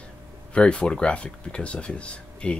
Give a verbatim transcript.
very photographic because of his age.